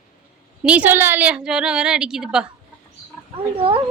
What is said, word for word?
நீ சொல்ல ஆலியா, ஜுரம் வேற அடிக்குதுப்பா.